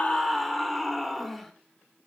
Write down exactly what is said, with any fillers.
(no speech)